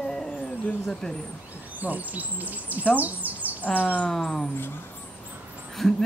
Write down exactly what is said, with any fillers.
José Pereira. Bom, então... Hum...